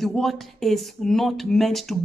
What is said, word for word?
the word is not meant to